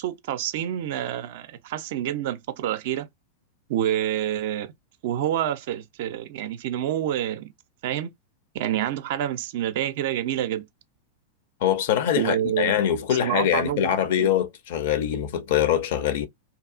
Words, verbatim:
السوق بتاع الصين آه، اتحسن جدا الفترة الأخيرة، و... وهو في... في يعني في نمو، آه، فاهم؟ يعني عنده حالة من الاستمرارية كده جميلة جدا. هو بصراحة دي حقيقة يعني، وفي كل حاجة والصناعات يعني، في عندهم بتتطور. العربيات شغالين وفي الطيارات شغالين.